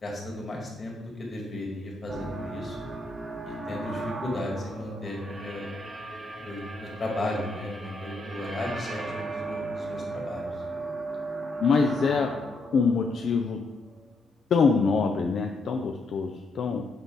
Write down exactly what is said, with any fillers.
gastando mais tempo do que deveria fazendo isso e tendo dificuldades em manter meu meu meu trabalho, né, manter o horário certinho dos meus dos meus trabalhos. Mas é um motivo tão nobre, né, tão gostoso, tão